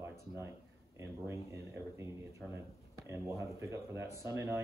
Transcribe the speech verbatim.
by tonight and bring in everything you need to turn in. And we'll have the pickup for that Sunday night.